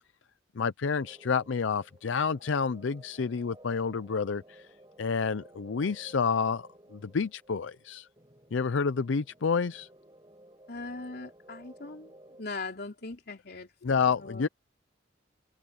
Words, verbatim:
My parents dropped me off downtown big city with my older brother, and we saw the Beach Boys. You ever heard of the Beach Boys? Uh, I don't no, I don't think I heard from Now, you're